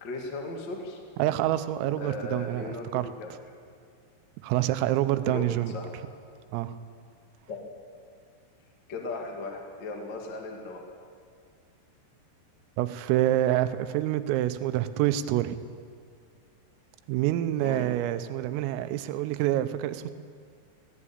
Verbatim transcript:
كريس هيمسورث. اي خلاص هو روبرت داوني افتكرت. خلاص يا اخي روبرت داوني جونيور. اه كده واحد واحد. يلا اسال انت بقى. طب في فيلم اسمه ده توي ستوري، مين اسمه ده؟ مين اسم؟ قول لي كده، فاكر اسمه؟